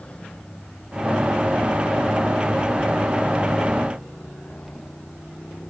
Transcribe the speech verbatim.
(no speech)